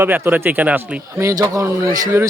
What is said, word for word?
তবে এত রাতে এখানে আসলি? আমি যখন শুয়ে